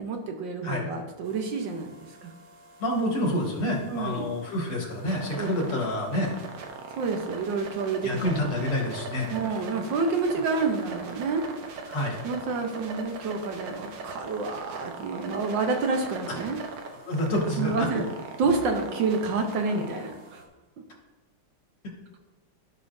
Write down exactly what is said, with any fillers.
持ってくれる方がちょっと嬉しいじゃないですか。まあもちろんそうですよね。あの夫婦ですからね。せっかくだったらね。そうですよ。いろいろ共有できる。役に立ってあげたいですしね。うん、そういう気持ちがあるんだろうね。はい。またその教科で分かるわーっていうわざとらしくなってね。わざとらしくなって。どうしたの急に変わったねみたいな。